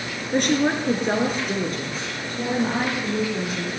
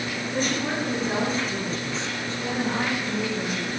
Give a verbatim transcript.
But she worked with zealous diligence. She had an eye for movement and